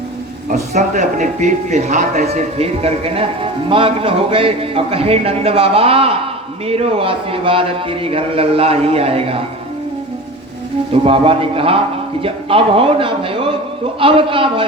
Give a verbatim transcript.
और संत अपने पेट पे हाथ ऐसे फेर करके ना मग्न हो गए और कहे नंद बाबा मेरो आशीर्वाद तेरे घर लल्ला ही आएगा। तो बाबा ने कहा कि जब अब हो ना भयो तो अब का भयो।